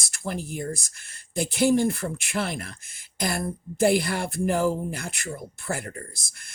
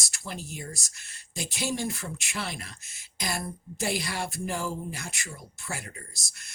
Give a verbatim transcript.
last twenty years. They came in from China, and they have no natural predators.